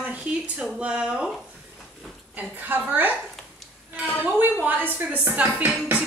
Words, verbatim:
Heat to low and cover it. Now what we want is for the stuffing to